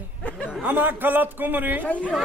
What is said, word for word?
Ama kalat kumuri